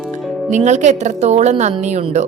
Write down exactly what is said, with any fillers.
നിങ്ങൾക്ക് എത്രത്തോളം നന്ദിയുണ്ടോ